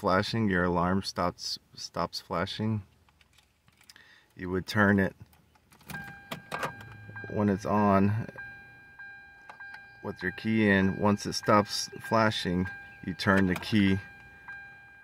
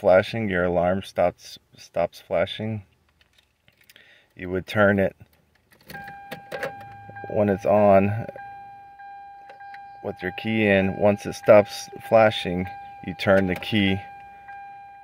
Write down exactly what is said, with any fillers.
flashing, your alarm stops stops flashing, you would turn it when it's on with your key in. Once it stops flashing, you turn the key